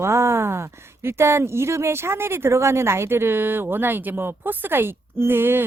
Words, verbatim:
와, 일단 이름에 샤넬이 들어가는 아이들은 워낙 이제 뭐 포스가 있는